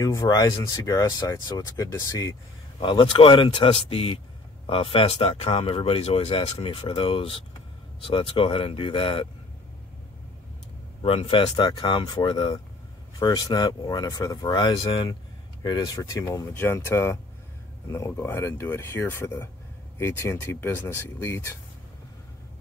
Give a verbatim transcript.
new Verizon C B R S site, so it's good to see. Uh, let's go ahead and test the uh, fast dot com. Everybody's always asking me for those, so let's go ahead and do that. Run fast dot com for the FirstNet. We'll run it for the Verizon. Here it is for T-Mobile Magenta. And then we'll go ahead and do it here for the A T and T Business Elite.